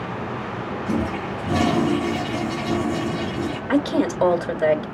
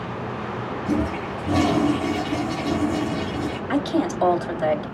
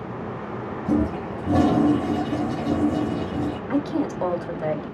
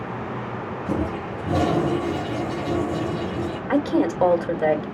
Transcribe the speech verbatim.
I can't alter the